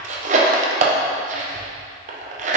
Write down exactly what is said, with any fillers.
(no speech)